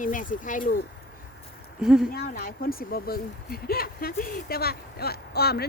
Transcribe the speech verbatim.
แม่สิถ่ายรูปเงาหลายคนสิบ่เบิ่งแต่ว่าแต่ว่าอ้อมแล้ว